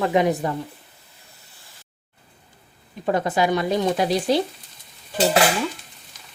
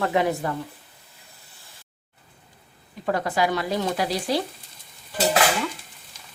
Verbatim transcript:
మగ్గనిద్దాము. ఇప్పుడు ఒకసారి మళ్ళీ మూత తీసి చూద్దాము.